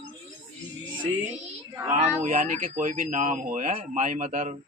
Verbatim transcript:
सी रामू, यानी कि कोई भी नाम हो है, माई मदर